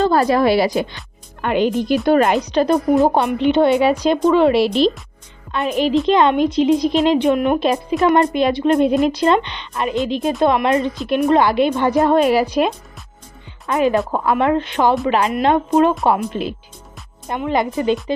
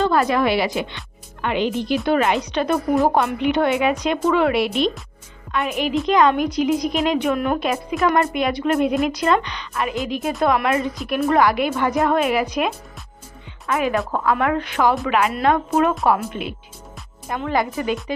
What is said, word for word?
ভাজা হয়ে গেছে। আর এদিকে তো রাইসটা তো পুরো কমপ্লিট হয়ে গেছে, পুরো রেডি। আর এদিকে আমি চিলি চিকেনের জন্য ক্যাপসিকাম আর পেঁয়াজগুলো ভেজে নিচ্ছিলাম। আর এদিকে তো আমার চিকেনগুলো আগেই ভাজা হয়ে গেছে। আর এ দেখো আমার সব রান্না পুরো কমপ্লিট। কেমন লাগছে দেখতে